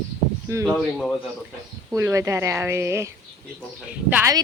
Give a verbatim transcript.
ફ્લાવરિંગમાં વધારો થાય, ફૂલ વધારે આવે. તો આવી